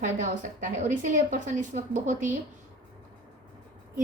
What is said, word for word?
फायदा हो सकता है। और इसीलिए पर्सन इस वक्त बहुत ही